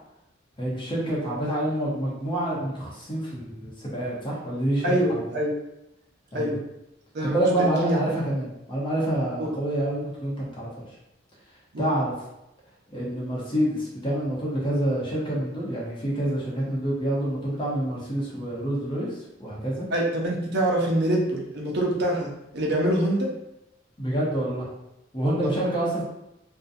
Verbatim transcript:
هي الشركه اتعملت على مجموعه متخصصين في السباقات صح ولا دي شركه ايوه لوحدها؟ ايوه ايوه. ايوه ده خد بالك بقى معلومه انا عارفها كمان، معلومه عارفها قول. قويه قوي ممكن انت ما تعرفهاش. مم. تعرف ان مرسيدس بتعمل موتور لكذا شركه من دول، يعني في كذا شركات من دول بياخدوا الموتور بتاع من مرسيدس ورولز رويس وهكذا. أي- طب انت تعرف ان ريد بول الموتور بتاعها اللي بيعمله هوندا؟ بجد والله؟ وهوندا والله شركه اصلا